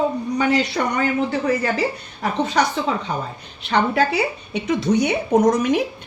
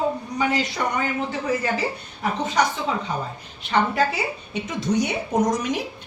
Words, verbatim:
মানে সময়ের মধ্যে হয়ে যাবে আর খুব স্বাস্থ্যকর খাবার। সাবুটাকে একটু ধুয়ে পনেরো মিনিট